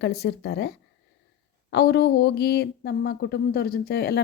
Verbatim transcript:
ಕಳಿಸಿರ್ತಾರೆ. ಅವರು ಹೋಗಿ ನಮ್ಮ ಕುಟುಂಬದವ್ರ ಜೊತೆ ಎಲ್ಲ